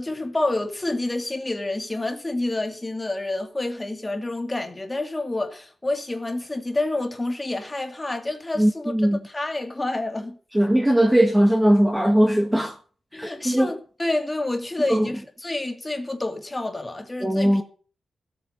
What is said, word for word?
就是抱有刺激的心理的人，喜欢刺激的心的人会很喜欢这种感觉。但是我我喜欢刺激，但是我同时也害怕，就是它的嗯速度真的嗯，太快了。是，你可能可以尝试那种什么儿童水道，就像是对对，我去的已经是最最不陡峭的了，就是最平哦，